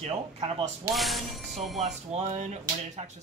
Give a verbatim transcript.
Skill, Counter Blast one, Soul Blast one, when it attacks with